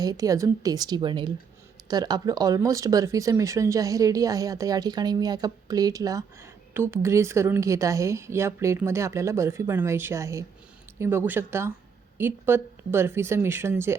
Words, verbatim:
आहे ती अजून टेस्टी बनेल. तर आपलं ऑलमोस्ट बर्फीचं मिश्रण जे आहे रेडी आहे. आता या ठिकाणी मी एका प्लेटला तूप ग्रीस करून घेत आहे. या प्लेटमध्ये आपल्याला बर्फी बनवायची आहे. तुम्ही बघू शकता इतपत बर्फीचं मिश्रण जे